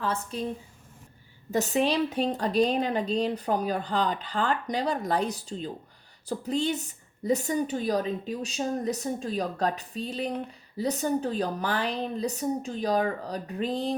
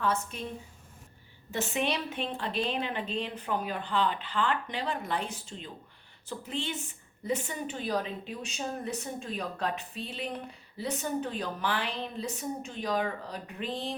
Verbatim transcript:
asking the same thing again and again from your heart. Heart never lies to you. So please listen to your intuition, listen to your gut feeling, listen to your mind, listen to your uh, dream.